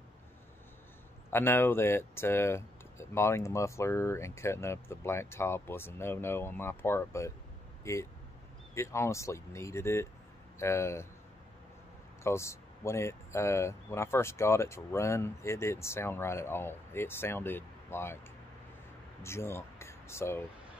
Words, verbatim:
I know that uh, modding the muffler and cutting up the black top was a no-no on my part, but it it honestly needed it, because uh, when it uh, when I first got it to run, it didn't sound right at all. It sounded like junk. So